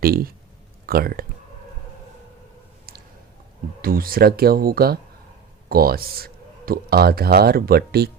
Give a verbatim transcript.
Ticket. दूसरा क्या होगा, कॉस, तो आधार बटे